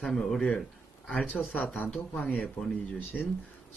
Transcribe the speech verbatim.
다음에 월요일 알초사 단톡방에 보내주신